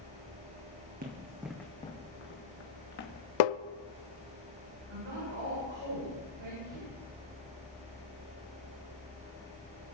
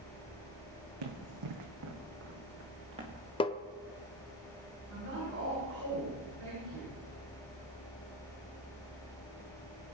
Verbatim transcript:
I'm not all cold, thank you.